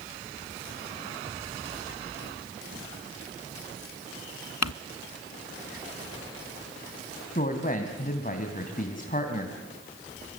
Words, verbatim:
Thor went and invited her to be his partner.